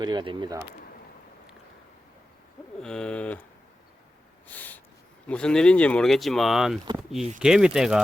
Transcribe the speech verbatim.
거리가 됩니다. 어, 무슨 일인지 모르겠지만 이 개미떼가